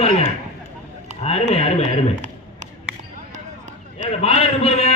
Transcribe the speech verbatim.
அருமை அருமை அருமை பாரதி போங்க.